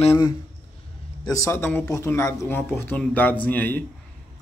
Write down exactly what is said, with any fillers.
É só dar uma oportunidade, uma oportunidadezinha aí.